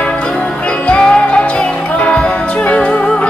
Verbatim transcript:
to create a dream come true.